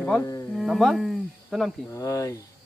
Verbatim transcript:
বল নাম বল তোর নাম কি?